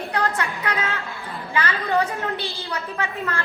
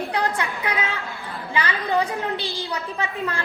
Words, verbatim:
ఎంతో చక్కగా నాలుగు రోజుల నుండి ఈ వత్తిపత్తి